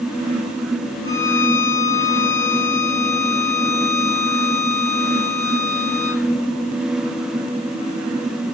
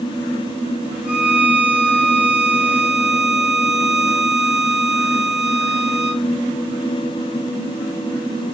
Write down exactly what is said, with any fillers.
(no speech)